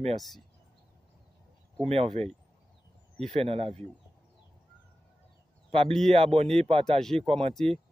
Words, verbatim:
Merci pour merveille. Il fait dans la vie. Pas oublier, abonner, partager, commenter.